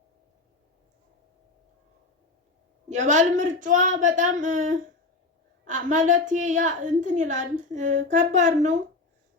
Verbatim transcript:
የባል ምርጫዋ በጣም ማለት ያ እንትን ይላል፣ ከባድ ነው።